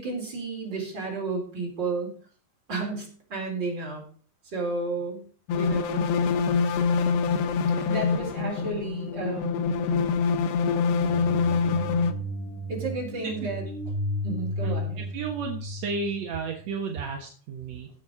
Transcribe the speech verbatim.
can see the shadow of people standing up. So, you know, that was actually, um, it's a good thing that, mhm, go Mhm. If ahead. you would say, uh, if you would ask me,